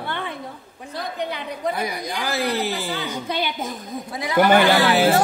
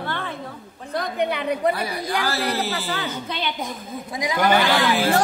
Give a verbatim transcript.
Ay, no. Solo que la recuerda que un día no puede pasar. Cállate. ¿Cómo es la vaina?